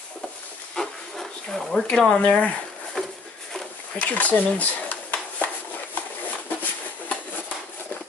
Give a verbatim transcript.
Just gotta work it on there. Richard Simmons.